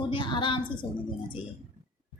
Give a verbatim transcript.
उन्हें आराम से सोने देना चाहिए।